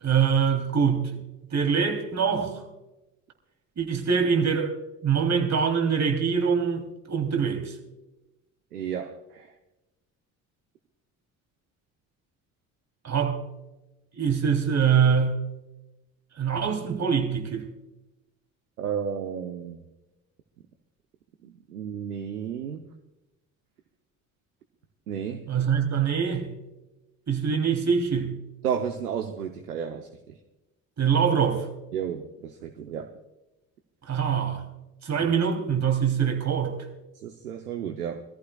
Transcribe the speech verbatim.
Äh, gut, der lebt noch. Ist er in der momentanen Regierung unterwegs? Ja. Hat, ist es äh, ein Außenpolitiker? Äh, nee. Nee. Was heißt da nee? Bist du dir nicht sicher? Doch, ist ein Außenpolitiker, ja, ist richtig. Der Lavrov? Jo, das ist richtig, ja. Haha, zwei Minuten, das ist Rekord. Das ist, das war gut, ja.